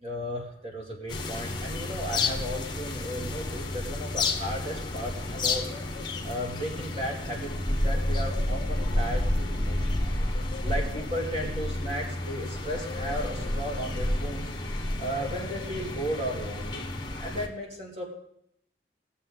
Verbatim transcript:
Uh, that was a great point. And you know, I have also uh, noticed that one of the hardest parts about uh, breaking bad habits is that they are often tied to emotion. Like people tend to snacks, they stress, have a scroll on their phones uh, when they feel bored or lonely, and that makes sense of